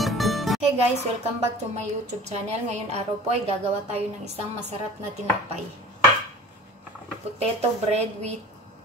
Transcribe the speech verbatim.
Hey guys, welcome back to my YouTube channel. Ngayon araw po ay gagawa tayo ng isang masarap na tinapay. Potato bread with